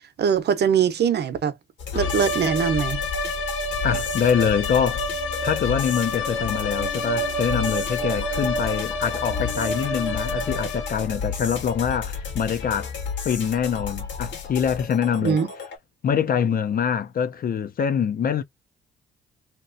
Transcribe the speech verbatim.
เออ พอจะมีที่ไหนแบบเลิศ ๆ แนะนำไหม? อะ ได้เลย ก็ถ้าเกิดว่าในเมืองแกเคยไปมาแล้วใช่เปล่า จะแนะนำเลยให้แกขึ้นไป อาจจะออกไปไกลนิดหนึ่งนะ ก็คืออาจจะไกลหน่อย แต่ฉันรับรองว่าบรรยากาศฟินแน่นอน อะ ที่แรกที่ฉันแนะนำเลย หือ ไม่ได้ไกลเมืองมาก ก็คือเส้นแม่